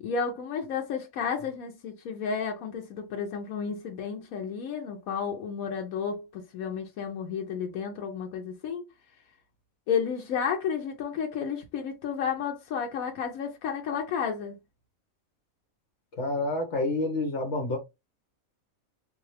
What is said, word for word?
E algumas dessas casas, né, se tiver acontecido, por exemplo, um incidente ali, no qual o morador possivelmente tenha morrido ali dentro, alguma coisa assim, eles já acreditam que aquele espírito vai amaldiçoar aquela casa e vai ficar naquela casa. Caraca, aí eles abandonam.